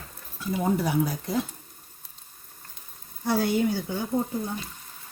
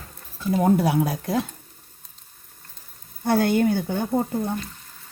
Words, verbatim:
இன்னும் ஒன்று தான் கிடக்கு, அதையும் இதுக்குள்ள போட்டுக்கலாம்.